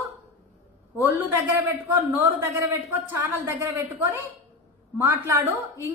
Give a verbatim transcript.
ఒళ్ళు దగ్గర పెట్టుకో, నోరు దగ్గర పెట్టుకో, ఛానల్ దగ్గర పెట్టుకొని మాట్లాడు.